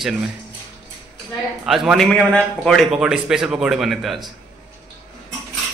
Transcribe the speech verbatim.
में आज मॉर्निंग में क्या बनाया? पकौड़े पकौड़े स्पेशल पकौड़े बने थे आज।